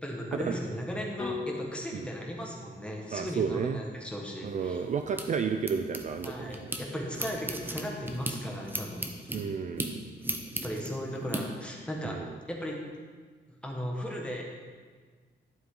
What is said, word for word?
ぱでも、あれですよね、長年のやっぱ癖みたいなのありますもんね。すあ、ぐにそうね。ダメになるでしょうし。うん、分かってはいるけどみたいなのあるのかもしはい。やっぱり疲れてくると下がってきますからね、多分。やれない。うん。っぱりそういうところは、なんか、やっぱり、あの、フルで